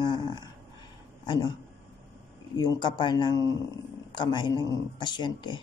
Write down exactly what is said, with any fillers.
uh, ano, yung kapal ng kamay ng pasyente.